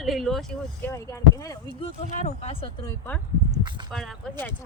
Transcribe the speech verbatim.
lossy હોય કહેવાય, કારણ કે હે ને ઉગ્યું તો સારું પાસોતરું પણ પણ પછી આ